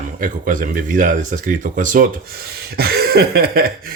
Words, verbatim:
Ecco qua, se mi fidate, sta scritto qua sotto.